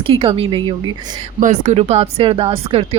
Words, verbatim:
की कमी नहीं होगी। बस गुरु पाप से अरदास करती हूँ